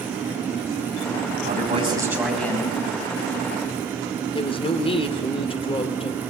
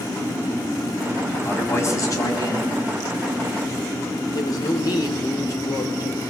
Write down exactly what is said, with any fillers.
Other voices joined in. There was no need for me to grow up.